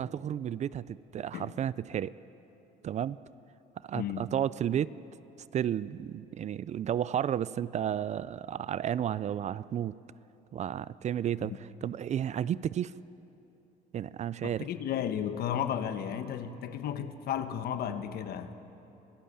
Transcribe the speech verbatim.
هتخرج من البيت هتت... حرفيا هتتحرق. تمام. هت- امم هتقعد في البيت ستيل، يعني الجو حر بس انت عرقان وهت- وهتموت. طب هتعمل ايه؟ طب طب يعني اجيب تكييف؟ يعني انا مش عارف. التكييف غالي والكهرباء غالية، يعني انت التكييف ممكن تدفع له كهرباء قد كده يعني.